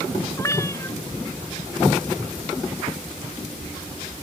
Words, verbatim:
(no speech)